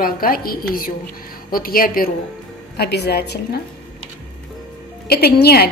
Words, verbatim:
Рога и изюм. Вот я беру обязательно. Это не